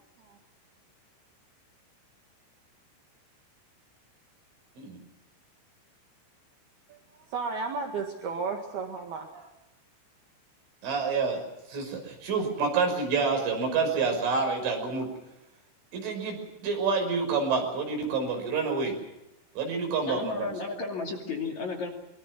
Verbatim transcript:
Sorry, I'm at the store, so hold on. Ah ya, shuf makan sejarah, makan siasar, itu gemuk. It it why do you come back? Why did you come back? You ran away. Why did you come back?